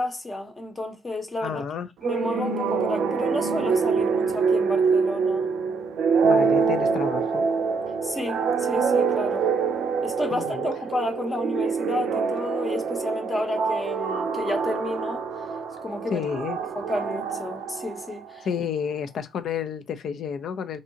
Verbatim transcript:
Asia, entonces la verdad Ah, que me muevo un poco por aquí, pero no suelo salir mucho aquí en Barcelona. vale, tienes trabajo. Sí, sí, sí, claro. Estoy bastante Vale. ocupada con la universidad y todo, y especialmente ahora que, mm, que ya termino, es como que me tengo que Sí, enfocar mucho. Sí, sí. sí, estás con el T F G, ¿no? Con el